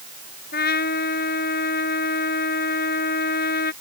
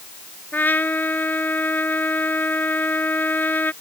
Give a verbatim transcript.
(no speech)